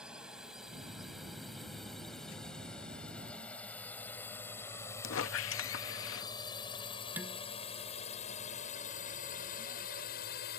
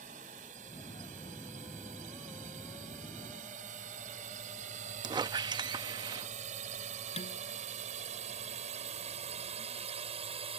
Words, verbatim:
(no speech)